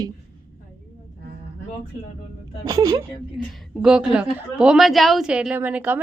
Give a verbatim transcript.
ગોખલો ભોમાં જવું છે એટલે મને કમેન્ટ